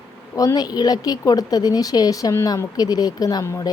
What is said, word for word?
ഒന്ന് ഇളക്കി കൊടുത്തതിന് ശേഷം നമുക്കിതിലേക്ക് നമ്മുടെ